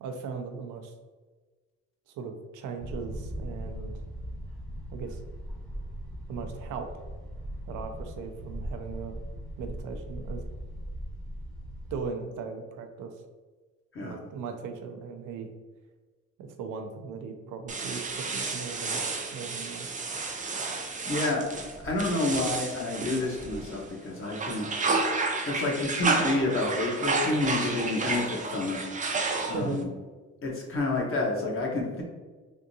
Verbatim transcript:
I've found that the most sort of changes and I guess the most help that I've received from having a meditation is doing the daily practice. Yeah. My teacher, and he, it's the one thing that he probably Yeah, I don't know why I do this to myself, because I can, it's like you can't read about it, it's seeing you getting benefit from it. Um, it's kind of like that, it's like I can th